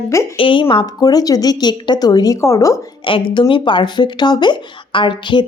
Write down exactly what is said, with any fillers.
এই মাপ করে যদি কেকটা তৈরি করো একদমই পারফেক্ট হবে আর খেতে